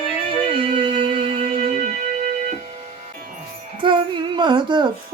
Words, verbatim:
കന്മത